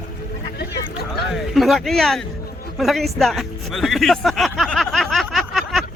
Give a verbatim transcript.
Malaki yan. Malaki isda. Malaki isda.